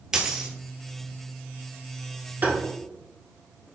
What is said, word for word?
(no speech)